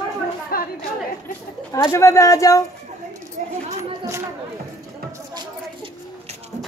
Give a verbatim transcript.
आ जाओ, आ जाओ।